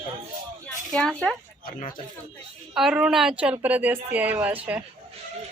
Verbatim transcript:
ક્યાં છે? અરુણાચલ પ્રદેશ થી આવ્યા છે.